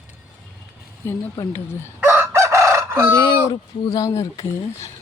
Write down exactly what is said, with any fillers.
என்ன பண்ணுறது, ஒரே ஒரு பூ தாங்க இருக்குது.